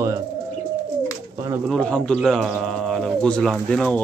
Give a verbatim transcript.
فاحنا بنقول الحمد لله على الجوز اللي عندنا.